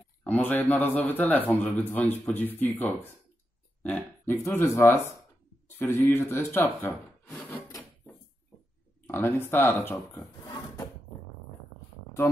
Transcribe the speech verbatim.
A może jednorazowy telefon, żeby dzwonić po dziwki i koks? Nie. Niektórzy z Was twierdzili, że to jest czapka. Ale nie stara czapka.